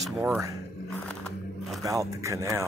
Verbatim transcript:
more about the canal.